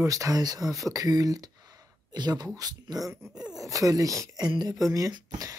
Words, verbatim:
Du bist heißer, verkühlt. Ich habe Husten, ne? Völlig Ende bei mir.